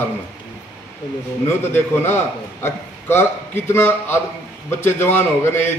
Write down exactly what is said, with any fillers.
New तो देखो ना कितना बच्चे जवान हो गए।